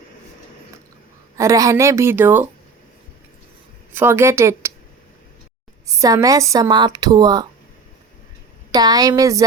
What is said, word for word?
रहने भी दो, forget it. समय समाप्त हुआ, time is